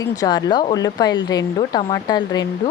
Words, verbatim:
జార్లో ఉల్లిపాయలు రెండు, టమాటాలు రెండు,